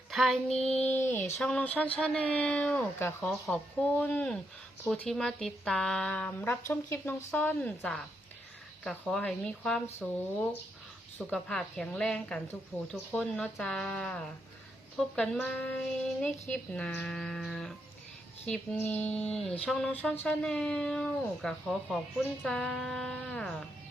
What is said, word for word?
ทายนี้ช่องน้องชันชาแนลก็ขอขอบคุณผู้ที่มาติดตามรับชมคลิปน้องซ่อนจ้ะก็ขอให้มีความสุขสุขภาพแข็งแรงกันทุกผู้ทุกคนเนาะจ้าพบกันใหม่ในคลิปหน้าคลิปนี้ช่องน้องชันชาแนลก็ขอขอบคุณจ้า